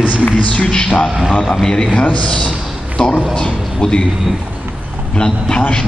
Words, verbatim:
in die Südstaaten Nordamerikas, dort wo die Plantagen